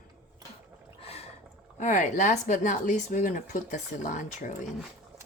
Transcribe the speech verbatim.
All right, last but not least, we're going to put the cilantro in.